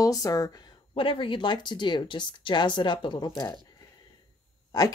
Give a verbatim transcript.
or whatever you'd like to do. Just jazz it up a little bit.